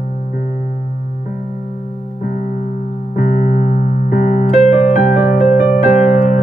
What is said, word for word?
(no speech)